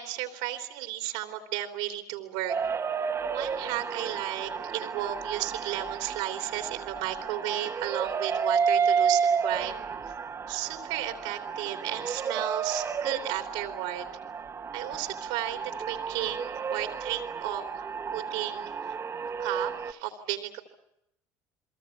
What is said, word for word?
Surprisingly, some of them really do work. One hack I like involved using lemon slices in the microwave along with water to loosen grime. Super effective and smells good afterward. I also tried the drinking or drink of pudding cup of vinegar